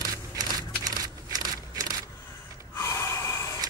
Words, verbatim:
(no speech)